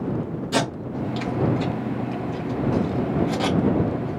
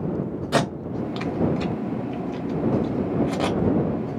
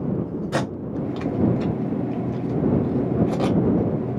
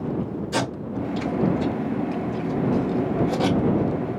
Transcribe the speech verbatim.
(no speech)